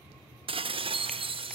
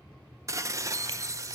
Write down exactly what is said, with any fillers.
(no speech)